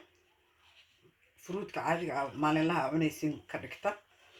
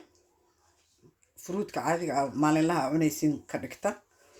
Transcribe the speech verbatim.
fruitka caadiga maalinlaha cunaysin ka dhigta